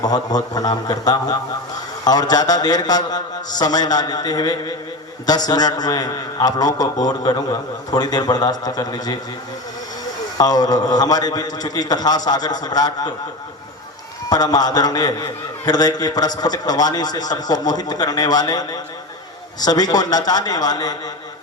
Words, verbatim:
बहुत बहुत प्रणाम करता हूं और ज़्यादा देर का समय ना लेते हुए दस मिनट में आप लोगों को बोर करूंगा, थोड़ी देर बर्दाश्त कर लीजिए। और हमारे बीच चूँकि कथा सागर सम्राट परम आदरणीय हृदय की प्रस्फुटित वाणी से सबको मोहित करने वाले, सभी को नचाने वाले